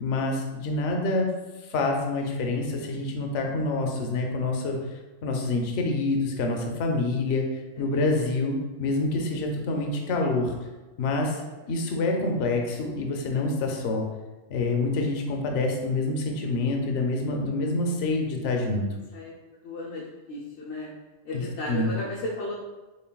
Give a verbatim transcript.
Mas de nada faz uma diferença se a gente não tá com nossos, né, com o nosso com nossos entes queridos, com a nossa família, no Brasil, mesmo que seja totalmente calor. Mas isso é complexo e você não está só. Eh, muita gente compadece do mesmo sentimento e da mesma do mesmo anseio de estar junto. Essa época do ano é difícil, né. É E verdade. Agora sim. mas você falou